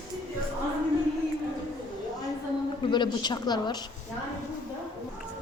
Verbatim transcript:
Böyle bıçaklar var.